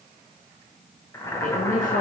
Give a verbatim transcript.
The English